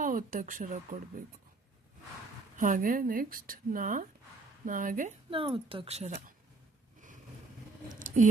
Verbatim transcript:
ಒತ್ತಕ್ಷರ ಕೊಡಬೇಕು. ಹಾಗೆ ನೆಕ್ಸ್ಟ್ ನಾ ನಾಗೆ ನಾ ಒತ್ತಕ್ಷರ.